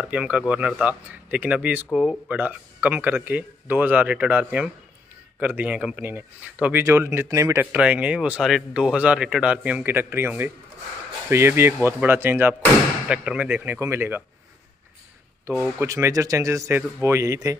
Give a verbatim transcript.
RPM का governor था, लेकिन अभी इसको बड़ा कम करके दो हज़ार रेटेड आरपीएम कर दिए हैं कंपनी ने। तो अभी जो जितने भी ट्रैक्टर आएंगे वो सारे दो हज़ार रेटेड आरपीएम के ट्रैक्टर ही होंगे। तो ये भी एक बहुत बड़ा चेंज आपको ट्रैक्टर में देखने को मिलेगा। तो कुछ मेजर चेंजेस थे वो यही थे।